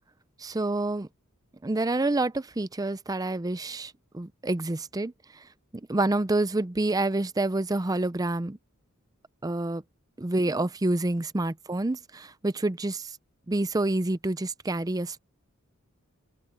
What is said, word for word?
So there are a lot of features that I wish w- existed. One of those would be I wish there was a hologram uh, way of using smartphones, which would just be so easy to just carry a